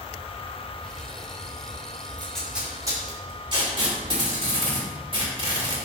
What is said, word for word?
(no speech)